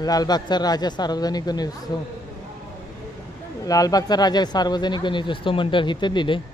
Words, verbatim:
लालबागचा राजा सार्वजनिक गणेशोत्सव लालबागचा राजा सार्वजनिक गणेशोत्सव मंडळ इथं लिहिले.